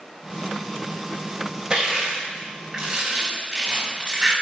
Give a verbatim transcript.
(no speech)